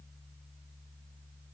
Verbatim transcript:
(no speech)